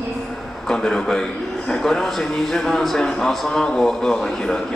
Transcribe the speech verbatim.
完了了解。変わりましてにじゅうばん線、浅間号ドアが開き